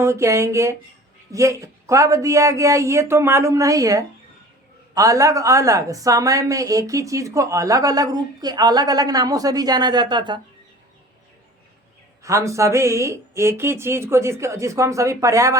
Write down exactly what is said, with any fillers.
कहेंगे ये कब दिया गया ये तो मालूम नहीं है। अलग अलग समय में एक ही चीज को अलग अलग रूप के अलग अलग नामों से भी जाना जाता था। हम सभी एक ही चीज को जिसके जिसको हम सभी पर्यायवाची